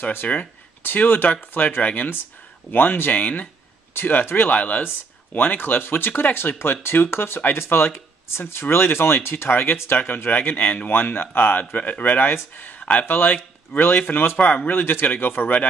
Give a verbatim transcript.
Sorcerer, two Dark Flare Dragons, one Jane, two, uh, three Lilas, one Eclipse, which you could actually put two Eclipse. I just felt like, since really there's only two targets, Dark Elm Dragon and one uh, Red Eyes, I felt like, really, for the most part, I'm really just going to go for Red Eyes.